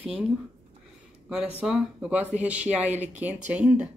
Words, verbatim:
Vinho. Agora é só, eu gosto de rechear ele quente ainda.